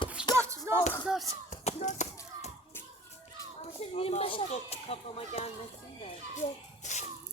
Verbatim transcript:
Dört. Dört. Dört. Dört. yirmi beş. Kafama gelmesin de. Yok.